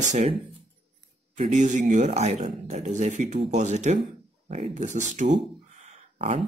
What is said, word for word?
acid producing your iron, that is Fe two positive, right? This is two, and